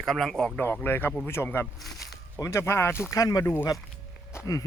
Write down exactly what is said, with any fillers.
กำลังออกดอกเลยครับคุณผู้ชมครับผมจะพาทุกท่านมาดูครับ